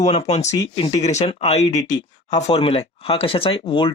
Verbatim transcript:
One upon C integration I D T हा formula आहे. हा कशाचा आहे? व्होल्ट